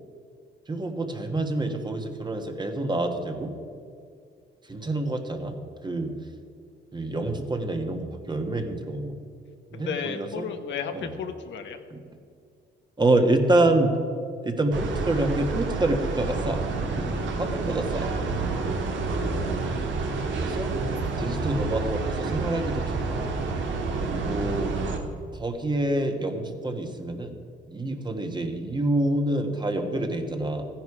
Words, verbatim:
그리고 뭐 잘 맞으면 이제 거기서 결혼해서 애도 낳아도 되고 괜찮은 것 같지 않아? 그, 그 영주권이나 이런 거 받기 얼마나 힘들어. 근데 거기 근데 가서 포르 왜 하필 어, 포르투갈이야? 어 일단 일단 포르투갈이 한게 포르투갈이 물가가 싸. 한국보다 싸. 그래서 디지털 노마드로 가서 생활하기도 좋고, 그리고 거기에 영주권이 있으면은, 이거는 이제 이유는 다 연결이 돼 있잖아.